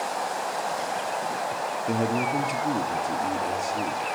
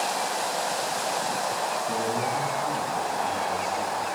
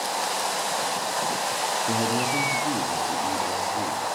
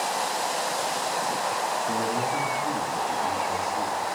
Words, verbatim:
The